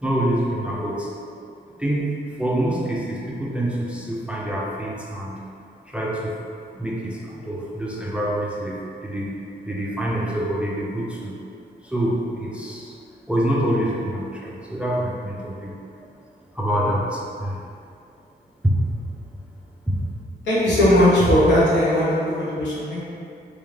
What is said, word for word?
not really spiritual, but I think for most cases, people tend to still find their faith and try to make it out of those environments they, they, they, they find themselves or they, they go to. So it's, or it's not always good actually. So that's my point of view about that. Yeah. Thank you so much for that uh, wonderful contribution.